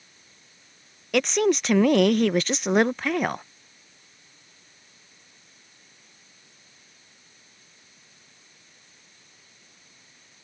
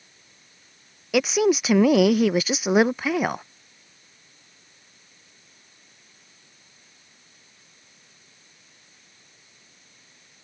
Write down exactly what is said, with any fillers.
It seems to me he was just a little pale.